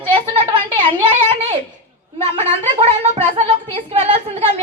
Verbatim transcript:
చేస్తున్నటువంటి అన్యాయాన్ని మనందరం కూడా ప్రజల్లోకి తీసుకువెళ్లాల్సిందిగా